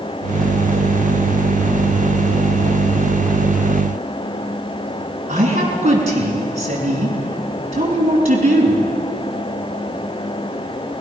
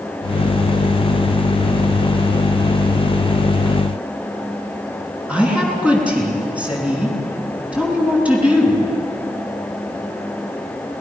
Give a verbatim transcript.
"I have good tea," said he. "Tell me what to do."